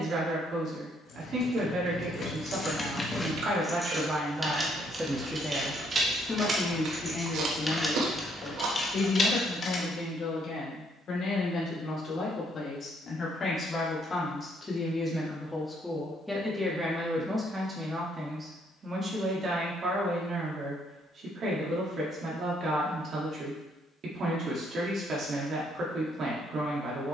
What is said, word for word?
He's rather a poser. I think you had better get you some supper now. We can try to lecture by and by, said Mister Bear, too much amused to be angry at the younger Sandford. Daisy never complained of Jimmy Dull again, for Nan invented the most delightful plays, and her pranks rivaled tongues, to the amusement of the whole school. Yet the dear grandmother was most kind to me in all things, and when she lay dying far away in Nuremberg, she prayed that little Fritz might love God and tell the truth. He pointed to a sturdy specimen of that prickly plant growing by the wall.